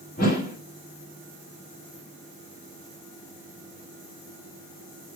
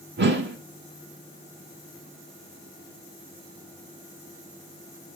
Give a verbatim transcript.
(no speech)